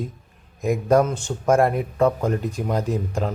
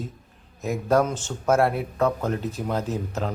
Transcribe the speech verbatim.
एकदम सुपर आणि टॉप क्वालिटीची मादी मित्रांनो.